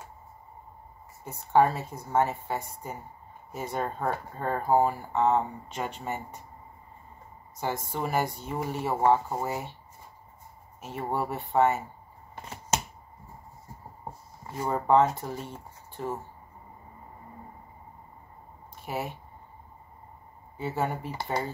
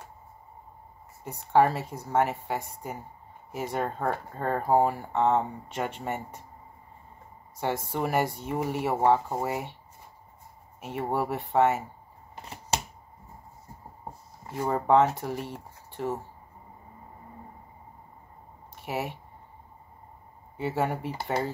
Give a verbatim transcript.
this karmic is manifesting his or her, her own um, judgment. So as soon as you, Leo, walk away, and you will be fine. You were born to lead too. Okay? You're going to be very